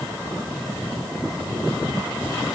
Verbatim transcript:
(no speech)